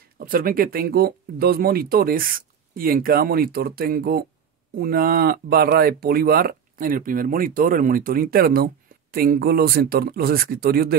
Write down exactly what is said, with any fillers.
Observen que tengo dos monitores y en cada monitor tengo una barra de Polybar. En el primer monitor, el monitor interno, tengo los, los escritorios de